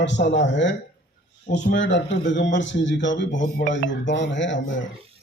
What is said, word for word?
पाठशाला है, उसमें डॉक्टर दिगंबर सिंह जी का भी बहुत बड़ा योगदान है। हमें